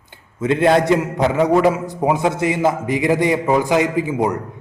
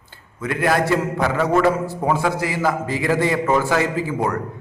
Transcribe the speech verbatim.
ഒരു രാജ്യം ഭരണകൂടം സ്പോൺസർ ചെയ്യുന്ന ഭീകരതയെ പ്രോത്സാഹിപ്പിക്കുമ്പോൾ